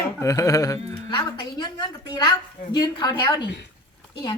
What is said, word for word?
แล้วก็ตีเงินเงินก็ตีแล้วยืนเขาแถวนี่อีหยัง